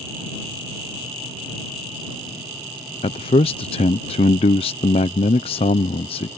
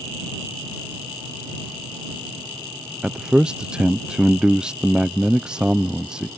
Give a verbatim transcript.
At the first attempt to induce the magnetic somnolency,